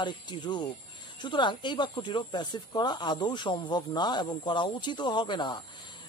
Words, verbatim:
আরেকটি রূপ। সুতরাং এই বাক্যটিরও প্যাসিভ করা আদৌ সম্ভব না এবং করা উচিতও হবে না।